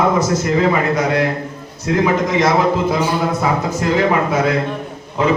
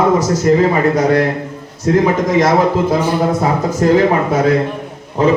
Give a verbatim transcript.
ಆರು ವರ್ಷ ಸೇವೆ ಮಾಡಿದ್ದಾರೆ. ಸಿರಿಮಠಕ್ಕೆ ಯಾವತ್ತು ತಮ್ಮದನ್ನ ಸಾರ್ಥಕ ಸೇವೆ ಮಾಡ್ತಾರೆ. ಅವರು